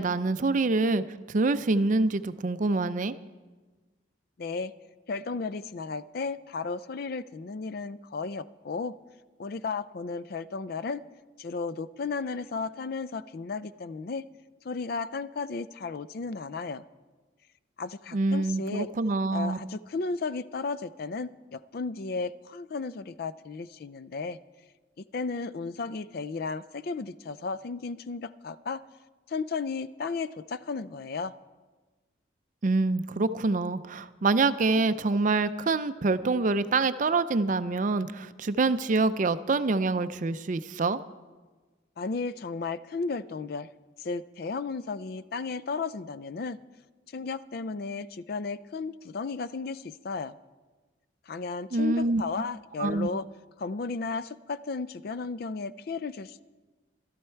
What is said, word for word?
나는 소리를 들을 수 있는지도 궁금하네. 네, 별똥별이 지나갈 때 바로 소리를 듣는 일은 거의 없고, 우리가 보는 별똥별은 주로 높은 하늘에서 타면서 빛나기 때문에 소리가 땅까지 잘 오지는 않아요. 아주 음, 가끔씩 어, 그렇구나. 아주 큰 운석이 떨어질 때는 몇 분 뒤에 쾅 하는 소리가 들릴 수 있는데, 이때는 운석이 대기랑 세게 부딪혀서 생긴 충격파가 천천히 땅에 도착하는 거예요. 음, 그렇구나. 만약에 정말 큰 별똥별이 땅에 떨어진다면 주변 지역에 어떤 영향을 줄 수 있어? 만일 정말 큰 별똥별, 즉 대형 운석이 땅에 떨어진다면은 충격 때문에 주변에 큰 구덩이가 생길 수 있어요. 강한 음, 충격파와 열로 건물이나 숲 같은 주변 환경에 피해를 줄 수,